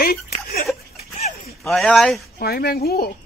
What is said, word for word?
หอยอะไรหอยแมงผู้